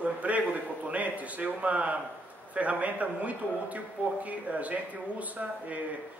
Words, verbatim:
O emprego de cotonetes é uma ferramenta muito útil porque a gente usa eh,